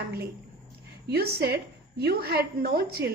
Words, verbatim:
family. You said you had no children.